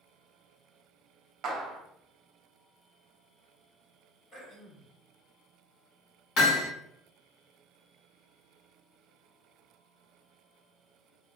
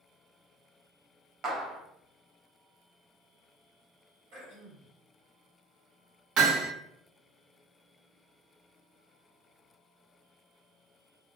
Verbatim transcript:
(no speech)